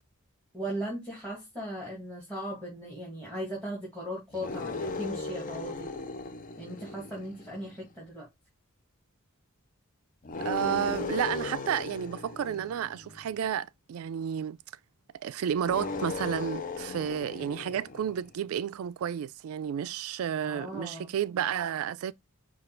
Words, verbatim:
ولا انت حاسة ان صعب، ان يعني عايزة تاخدي قرار قاطع يا تمشي يا تقعدي؟ يعني انت حاسة ان انت في انهي حتة دلوقتي؟ أه لا، انا حتى يعني بفكر ان انا اشوف حاجه يعني في الامارات مثلا، في يعني حاجات تكون بتجيب انكم كويس، يعني مش مش اه. حكايه بقى اسافر